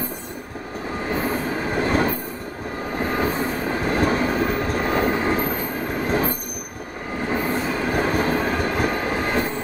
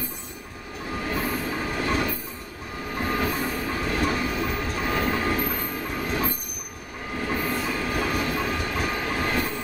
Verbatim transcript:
(no speech)